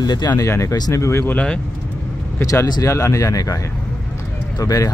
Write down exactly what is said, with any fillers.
लेते आने जाने का। इसने भी वही बोला है कि चालीस रियाल आने जाने का है। तो बहरहाल